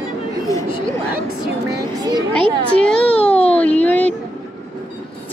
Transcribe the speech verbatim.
She likes you, Maxie. I do. You're